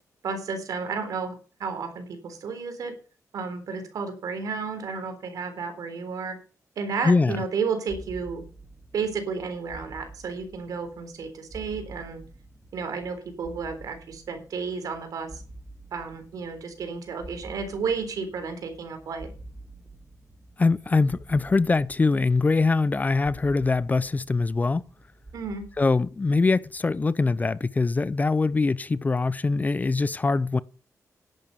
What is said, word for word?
bus system. I don't know how often people still use it, um, but it's called Greyhound. I don't know if they have that where you are. And that, you Yeah. know, they will take you basically anywhere on that. So you can go from state to state. And, you know, I know people who have actually spent days on the bus, um, you know, just getting to the location. And it's way cheaper than taking a flight. I've I've I've heard that too, and Greyhound, I have heard of that bus system as well. Mhm. So maybe I could start looking at that because that that would be a cheaper option. It, it's just hard when